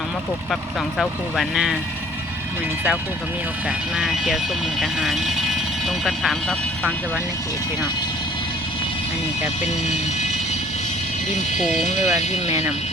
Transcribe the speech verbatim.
มาพบกับสองเสาคูบ้านหน้าเหมือนเสาคูก็มีโอกาสมาเกี่ยวส้มมุกดาหารตรงกันถามกับฟังสวรรค์ในเขตพี่น้องอันนี้จะเป็นริมโขงหรือว่าริมแม่น้ำ